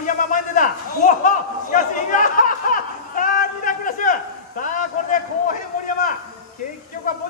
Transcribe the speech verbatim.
山前でだ。おお、しかしいやさあにだくラッシュ。さあこれで後編森山結局は